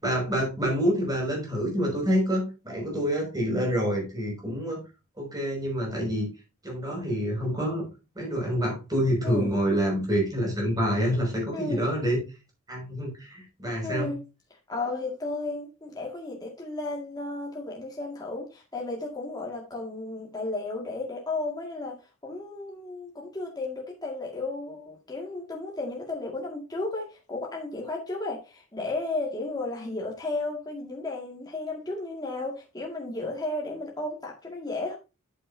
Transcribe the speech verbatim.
Bà bà bà muốn thì bà lên thử, nhưng mà tôi thấy có bạn của tôi á thì lên rồi thì cũng, ơ, ô nhưng mà tại vì trong đó thì không có bán đồ ăn vặt, tôi thì thường Ừm, ngồi làm việc hay là soạn bài á là phải có cái gì ừm, đó để ăn. Bà sao? ừm. Ờ, thì tôi để có gì để tôi lên, ơ, thư viện tôi xem thử, tại vì tôi cũng, gọi là, cần tài liệu để để ôn á, nên là cũng cũng chưa tìm được cái tài liệu, kiểu, tôi muốn tìm những cái tài liệu của năm trước ấy, của các anh chị khóa trước ấy, để, kiểu, gọi là, dựa theo cái những đề thi năm trước như nào, kiểu, mình dựa theo để mình ôn tập cho nó dễ á.